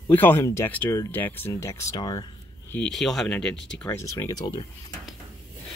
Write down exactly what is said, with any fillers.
We call him Dexter, Dex, and Dexstar. He, he'll have an identity crisis when he gets older.